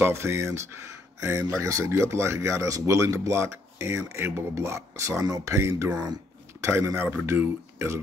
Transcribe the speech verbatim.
soft hands. And like I said, you have to like a guy that's willing to block and able to block. So I know Payne Durham, tight end out of Purdue, is a